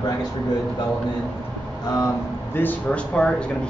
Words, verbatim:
Brackets for Good development. Um, this first part is going to be